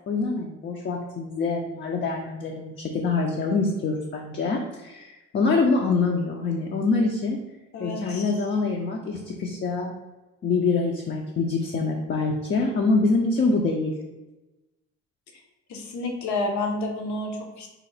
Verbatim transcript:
O yüzden, hani, boş vaktimizi onlarla değerlendirelim, bu şekilde harcayalım istiyoruz bence. Onlar da bunu anlamıyor. Hani, onlar için, eee, kendine Evet. zaman ayırmak, iş çıkışı bir bira içmek, bir cips yemek belki ama bizim için bu değil. Kesinlikle, ben de bunu çok